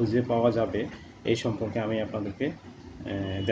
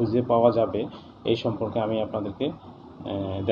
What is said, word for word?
খুঁজে পাওয়া যাবে এই সম্পর্কে আমি আপনাদেরকে